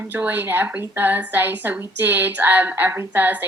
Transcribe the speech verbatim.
enjoying it every Thursday. So we did um, every Thursday